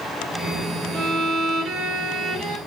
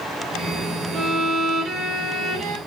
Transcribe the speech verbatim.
(no speech)